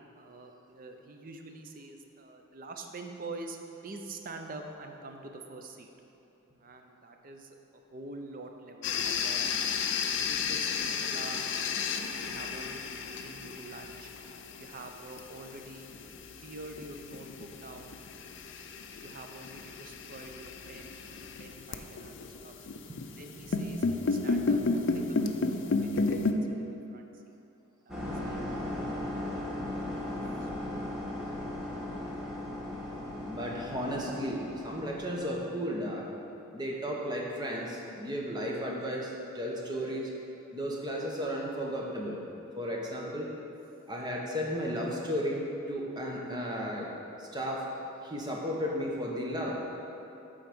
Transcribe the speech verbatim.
Uh, uh, he usually says, uh, "The last bench boys, please stand up and come to the first seat." And that is a whole lot left. You have already cleared your notebook now. You have already destroyed your pen, pen fight and stuff. Then he says, stand up quickly. When you take us in the front seat. But honestly, some lecturers are cool. Da. They talk like friends, give life advice, tell stories. Those classes are unforgettable. For example, I had said my love story to an uh, staff. He supported me for the love.